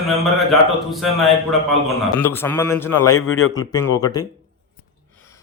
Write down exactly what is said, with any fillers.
Member గా జాటోత్ హుస్సేన్ నాయక్ కూడా పాల్గొన్నారు. అందుకు సంబంధించిన లైవ్ వీడియో క్లిప్పింగ్ ఒకటి.